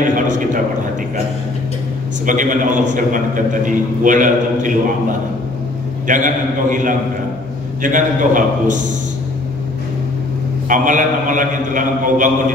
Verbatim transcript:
harus kita perhatikan. Sebagaimana Allah firmankan tadi, wala tubtilu a'mal. Jangan engkau hilangkan, jangan engkau hapus amalan-amalan yang telah engkau bangun